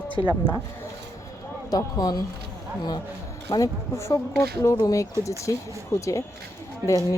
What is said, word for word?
ছিলাম না, তখন মানে সবগুলো রুমে খুঁজেছি, খুঁজে দেন